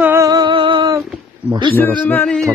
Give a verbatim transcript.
Maşın arasında